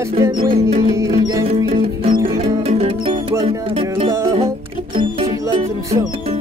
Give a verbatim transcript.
Just wait and read for another love. She loves them so.